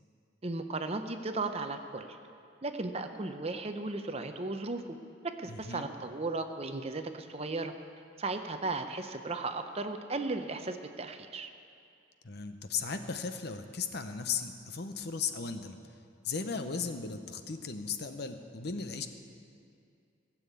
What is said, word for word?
المقارنات دي بتضغط على الكل، لكن بقى كل واحد وله سرعته وظروفه. ركز بس على اهم. تطورك وإنجازاتك الصغيرة، ساعتها بقى هتحس براحة أكتر وتقلل الإحساس بالتأخير. تمام. طب ساعات باخاف لو ركزت على نفسي أفوّت فرص أو أندم، إزاي بقى أوازن بين التخطيط للمستقبل وبين العيش